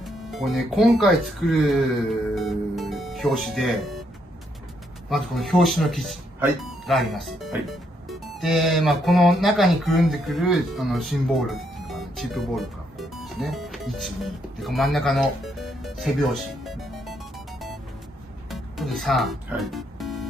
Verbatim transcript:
これね、今回作る表紙で、まずこの表紙の生地があります。はい。で、まあ、この中にくるんでくる、あの、シンボールっていうか、チープボールがですね、いち、に。で、真ん中の背表紙。で、さん。はい。